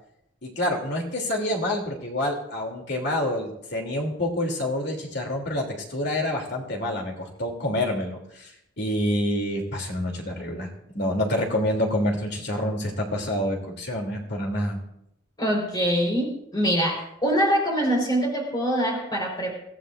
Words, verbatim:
Y claro, no es que sabía mal, porque igual, aún quemado, tenía un poco el sabor del chicharrón, pero la textura era bastante mala, me costó comérmelo. Y pasé una noche terrible. No, no te recomiendo comerte un chicharrón si está pasado de cocción, ¿eh? Para nada. Ok, mira, una recomendación que te puedo dar para preparar